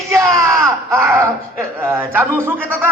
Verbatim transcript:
Iya. Uh, uh, Canu suka tata.